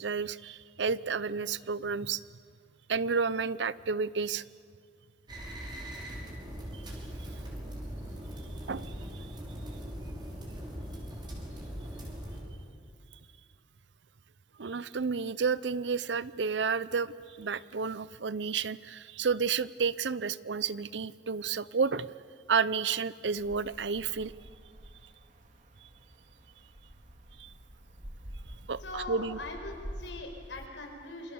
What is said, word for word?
drives, health awareness programs, environment activities. One of the major thing is that they are the backbone of a nation, so they should take some responsibility to support our nation. Is what I feel. Uh, How do So you? I would say at conclusion,